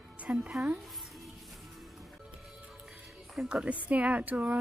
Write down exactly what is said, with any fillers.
ten pounds. We've got this new outdoor